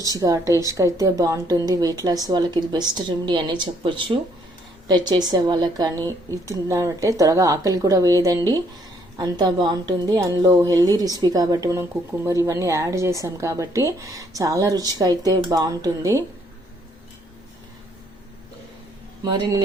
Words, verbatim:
రుచిగా టేస్ట్గా అయితే బాగుంటుంది. వెయిట్ లాస్ వాళ్ళకి ఇది బెస్ట్ రెమెడీ అనే చెప్పొచ్చు. టచ్ చేసే వాళ్ళకి కానీ ఇది తిన్నామంటే త్వరగా ఆకలి కూడా వేయదండి, అంతా బాగుంటుంది. అందులో హెల్దీ రెసిపీ కాబట్టి మనం కుకుంబర్ ఇవన్నీ యాడ్ చేసాం కాబట్టి చాలా రుచిగా అయితే బాగుంటుంది. మరి